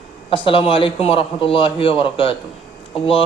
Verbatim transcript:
আসসালামু আলাইকুম ওয়া রাহমাতুল্লাহি ওয়া বারাকাতুহু। আল্লাহ